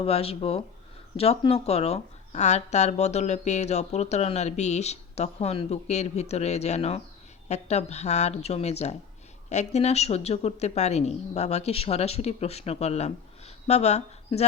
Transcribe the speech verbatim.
ভালোবাসবো, যত্ন করো, আর তার বদলে পেয়ে যাও প্রতারণার বিষ, তখন বুকের ভিতরে যেন একটা ভার জমে যায়। একদিন আর সহ্য করতে পারিনি, বাবাকে সরাসরি প্রশ্ন করলাম, বাবা,